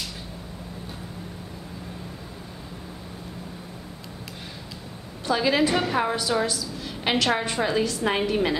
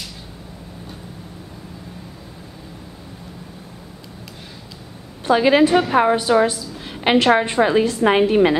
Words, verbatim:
Plug it into a power source and charge for at least ninety minutes.